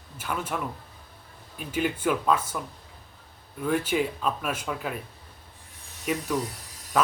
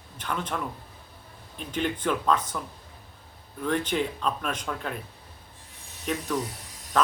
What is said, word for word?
ঝানো ঝানো intellectual person রয়েছে আপনার সরকারে, কিন্তু